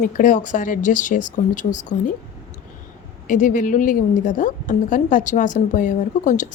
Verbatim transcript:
ఇక్కడే ఒకసారి అడ్జస్ట్ చేసుకోండి చూసుకొని. ఇది వెల్లుల్లి ఉంది కదా, అందుకని పచ్చివాసన పోయే వరకు కొంచెం